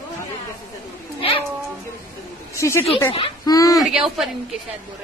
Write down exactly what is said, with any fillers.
शीशे टूटे, हम्म, टूट गया ऊपर इनके शायद।